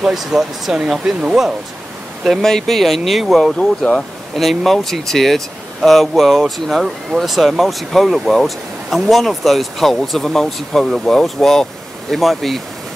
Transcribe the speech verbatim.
places like this turning up in the world. There may be a new world order in a multi-tiered uh, world, you know, what I say, a multipolar world, and one of those poles of a multipolar world, while it might be